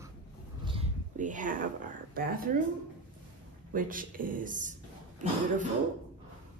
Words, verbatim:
We have our bathroom, which is beautiful.